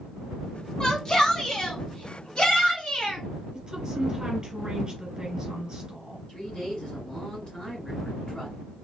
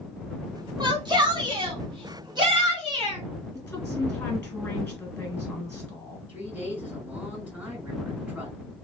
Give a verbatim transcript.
I'll kill you! Get out here! It took some time to arrange the things on the stall. Three days is a long time, Reverend Trot.